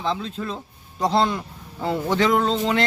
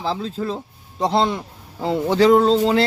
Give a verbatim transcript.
বাবলু ছিল তখন ওদেরও লোক অনেক